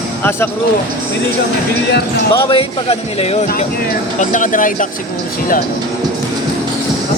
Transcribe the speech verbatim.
Asa crew. Pili kami, bilyar na. Baka ba yun pag ano nila yun? Pag naka-dry dock siguro sila. No?